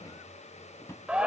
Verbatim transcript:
(no speech)